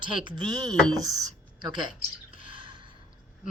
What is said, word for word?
take these, okay,